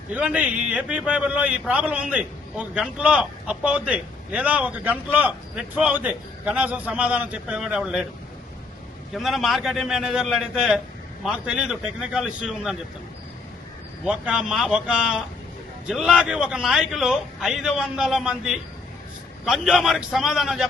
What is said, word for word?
ఇదిగోండి ఈ AP fibre లో ఈ ప్రాబ్లం ఉంది. ఒక గంటలో అప్పు అవుద్ది లేదా ఒక గంటలో రెట్ఫో అవుద్ది. కనీసం సమాధానం చెప్పేవాడు ఎవడు లేడు. కింద మార్కెటింగ్ మేనేజర్లు అడిగితే మాకు తెలియదు, టెక్నికల్ ఇష్యూ ఉందని చెప్తాను. ఒక మా ఒక జిల్లాకి ఒక నాయకులు ఐదు వందల మంది కన్జ్యూమర్కి సమాధానం